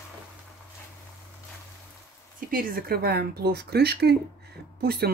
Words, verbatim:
Теперь закрываем плов крышкой. Пусть он